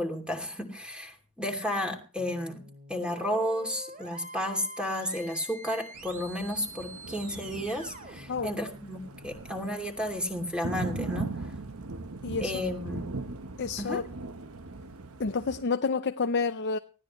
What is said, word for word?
voluntad. Deja eh, el arroz, las pastas, el azúcar, por lo menos por quince días. Oh, Entras como que a una dieta desinflamante, ¿no? y eso, Em, eso, ajá. entonces no tengo que comer.